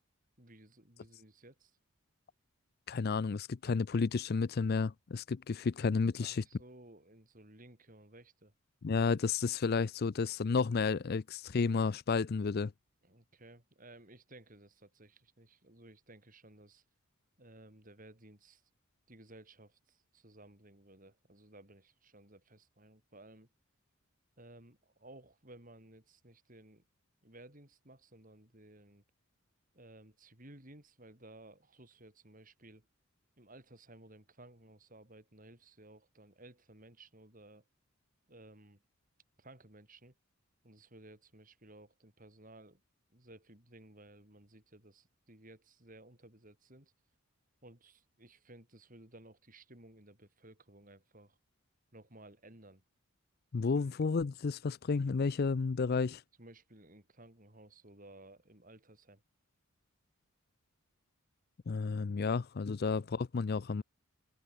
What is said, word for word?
Wie, s- wie sind es jetzt? Keine Ahnung, es gibt keine politische Mitte mehr. Es gibt gefühlt keine Ach Mittelschicht mehr. so, in so linke und rechte. Ja, dass das vielleicht so das dann noch mehr extremer spalten würde. Okay, ähm, ich denke das tatsächlich nicht. Also ich denke schon, dass ähm, der Wehrdienst die Gesellschaft zusammenbringen würde. Also da bin ich schon sehr fest Meinung. Vor allem ähm, auch wenn man jetzt nicht den Wehrdienst macht, sondern den ähm, Zivildienst, weil da tust du ja zum Beispiel im Altersheim oder im Krankenhaus arbeiten, da hilfst du ja auch dann älteren Menschen oder ähm, kranke Menschen. Und es würde ja zum Beispiel auch dem Personal sehr viel bringen, weil man sieht ja, dass die jetzt sehr unterbesetzt sind. Und ich finde, das würde dann auch die Stimmung in der Bevölkerung einfach nochmal ändern. Wo, wo würde das was bringen? In welchem Bereich? Zum Beispiel im Krankenhaus oder im Altersheim. Ähm, ja, also da braucht man ja auch am